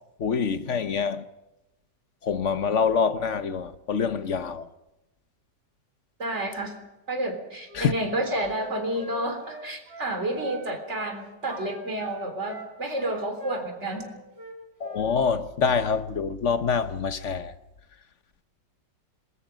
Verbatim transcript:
หุยถ้าอย่างเงี้ยผมมามาเล่ารอบหน้าดีกว่าเพราะเรื่องมันยาวได้ค่ะถ้าเกิดยังไงก็แชร์ได้เพราะนี่ก็หาวิธีจัดการตัดเล็บแมวแบบว่าไม่ให้โดนเขาข่วนเหมือนกันอ๋อได้ครับเดี๋ยวรอบหน้าผมมาแชร์